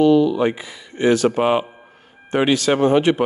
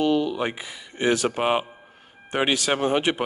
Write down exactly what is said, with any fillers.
like is about thirty-seven hundred, but